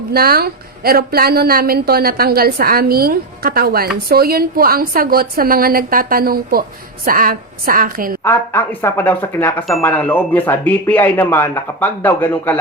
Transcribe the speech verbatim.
ng eroplano namin to natanggal sa aming katawan. So, yun po ang sagot sa mga nagtatanong po sa, sa akin. At ang isa pa daw sa kinakasama ng loob niya sa B P I naman na kapag daw ganun kalaki